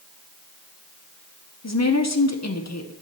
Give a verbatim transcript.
His manner seemed to indicate